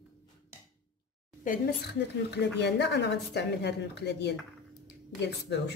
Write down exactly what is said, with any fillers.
بعد ما سخنت المقله ديالنا انا غنستعمل هذه المقله ديال ديال سبعوش